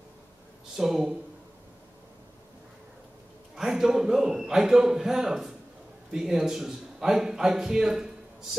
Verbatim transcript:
So, I don't know. I don't have the answers. I, I can't